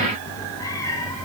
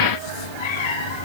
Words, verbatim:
(no speech)